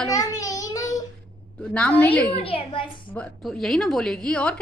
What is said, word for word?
नाम नहीं, तो नाम नहीं लेगी बस, तो यही ना बोलेगी और